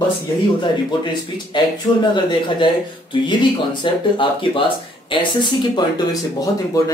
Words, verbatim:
बस यही होता है रिपोर्टेड स्पीच। एक्चुअल में अगर देखा जाए तो ये भी कॉन्सेप्ट आपके पास एसएससी के पॉइंट ऑफ व्यू से बहुत इंपॉर्टेंट